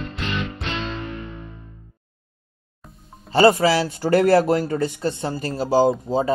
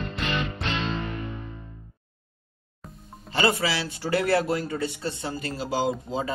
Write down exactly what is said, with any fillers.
Hello friends, today we are going to discuss something about what are